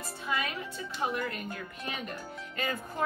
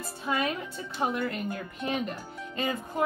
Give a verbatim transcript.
It's time to color in your panda. And of course,